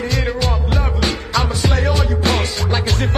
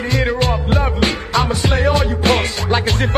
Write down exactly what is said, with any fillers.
Hit her up, lovely. I'ma slay all you punks like as if